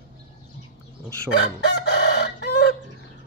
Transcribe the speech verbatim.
and so on.